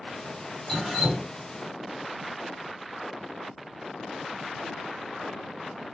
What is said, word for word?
(no speech)